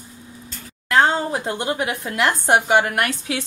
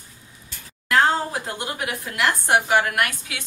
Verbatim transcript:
Now with a little bit of finesse, I've got a nice piece